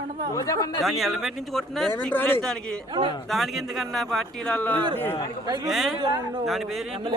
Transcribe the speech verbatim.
దాని హెల్మెట్ నుంచి కొట్టినా దానికి దానికి ఎందుకన్నా పార్టీలలో దాని పేరు